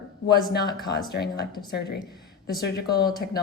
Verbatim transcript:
was not caused during elective surgery. The surgical technology